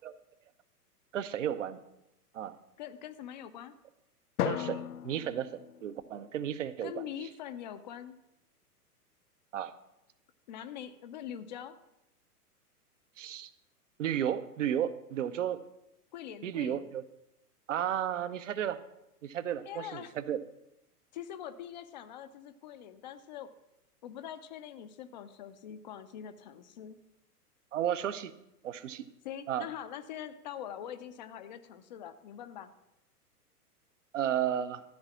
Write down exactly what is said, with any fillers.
跟神有关的啊。跟跟什么有关？跟神，米粉的粉有关，跟米粉有关。跟米粉有关。啊。南宁呃不是柳州。旅游旅游柳州。桂林。比旅游有啊，你猜对了，你猜对了，恭喜你猜对了。其实我第一个想到的就是桂林，但是我不太确定你是否熟悉广西的城市。啊，我熟悉，我熟悉。行，啊、那好，那现在到我了，我已经想好一个城市了，你问吧。呃。